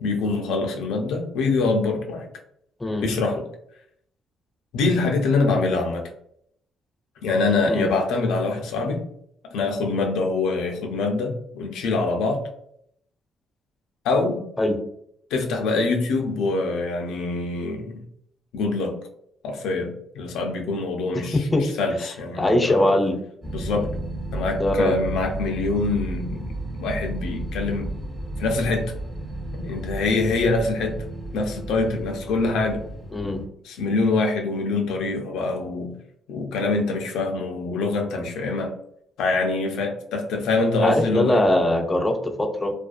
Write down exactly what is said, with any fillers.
بيكون مخلص المادة ويجي يقعد برضه معاك مم. يشرح لك. دي الحاجات اللي انا بعملها عامة. يعني انا يا مم. بعتمد على واحد صاحبي، انا اخد مادة وهو ياخد مادة ونشيل على بعض، او حلو. تفتح بقى يوتيوب ويعني جود لك حرفيا، اللي ساعات بيكون الموضوع مش مش سلس يعني عايش يا الموضوع معلم. بالظبط. انت معاك آه. معاك مليون واحد بيتكلم في نفس الحتة، انت هي هي نفس الحتة، نفس التايتل، نفس كل حاجة، مم. بس مليون واحد ومليون طريقة بقى و... وكلام انت مش فاهمه ولغة انت مش فاهمها، يعني فا- فاهم انت عارف قصدي ان اللي هو انا جربت فترة